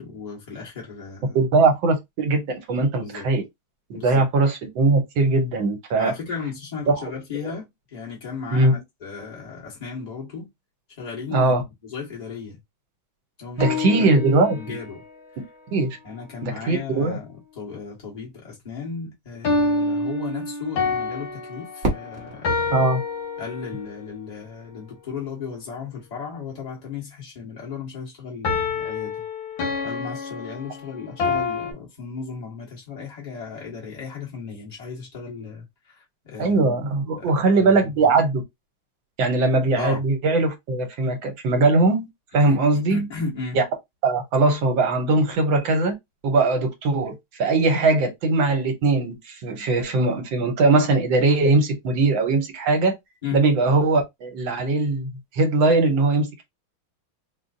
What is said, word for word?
وفي الاخر آه، وبتضيع فرص كتير جدا فوق ما انت بالظبط. متخيل. بتضيع بالظبط. فرص في الدنيا كتير جدا ف على فكرة المستشفى اللي أنا كنت شغال فيها يعني كان معانا مم. ناس آه، أسنان برضه شغالين اه وظائف إدارية. هو ده مش كتير دلوقتي، مجاله. كتير، يعني أنا كان ده كتير دلوقتي. معايا طب- طبيب أسنان، آه، هو نفسه لما جاله التكليف آه، اه قال لل- لل- للدكتور اللي هو بيوزعهم في الفرع، هو تبع التأمين الصحي الشامل، قال له أنا مش عايز أشتغل عيادة. قال له أنا عايز أشتغل إيه؟ قال له أشتغل أشتغل في نظم معلومات، أشتغل أي حاجة إدارية، أي حاجة فنية، مش عايز أشتغل آه، ايوه وخلي بالك آه، بيعدوا، يعني لما بيع- اه. بيعلوا في في مك... في مجالهم، فاهم قصدي؟ يعني خلاص هو بقى عندهم خبرة كذا وبقى دكتور في أي حاجة تجمع الاتنين في في في في منطقة مثلا إدارية، يمسك مدير أو يمسك حاجة، ده بيبقى هو اللي عليه الهيدلاين إن هو يمسك